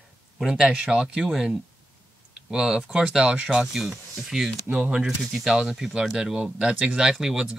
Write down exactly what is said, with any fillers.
Wouldn't that shock you? And well, of course that will shock you if you know one hundred fifty thousand people are dead. Well, that's exactly what's